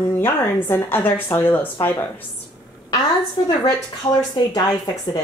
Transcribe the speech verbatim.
yarns and other cellulose fibers. As for the R I T Color Stay Dye Fix-It